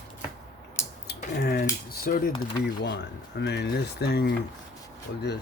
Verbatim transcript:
And so did the V one. I mean, this thing will just